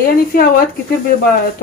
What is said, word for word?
يعني فيها اوقات كتير بيبقى